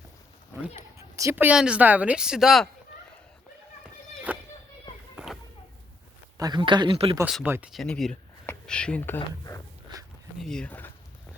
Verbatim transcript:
Типа, я не знаю, вони всегда... Так, він каже, він полюбав собайтить, я не вірю. Що він каже? Я не вірю.